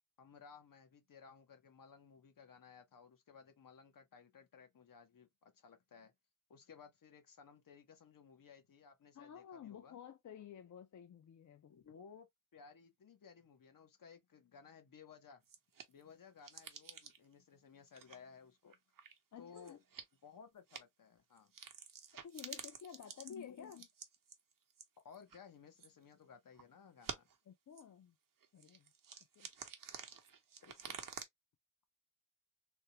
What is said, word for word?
हमरा मैं भी तेरा हूँ करके मलंग मूवी का गाना आया था, और उसके बाद एक मलंग का टाइटल ट्रैक मुझे आज भी अच्छा लगता है। उसके बाद फिर एक सनम तेरी कसम जो मूवी आई थी, आपने शायद देखा हाँ भी होगा। बहुत सही है, बहुत सही मूवी है वो। वो प्यारी, इतनी प्यारी मूवी है ना। उसका एक गाना है बेवजह, बेवजह गाना है जो एम एस रेशमिया शायद गाया है उसको। तो अच्छा। बहुत अच्छा लगता है। हाँ। अच्छा, हिमेश रेशमिया गाता भी है क्या? और क्या, हिमेश रेशमिया तो गाता ही है ना गाना। अच्छा।